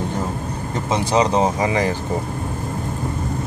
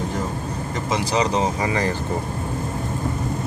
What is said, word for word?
यो पंसार दवाखाना है इसको।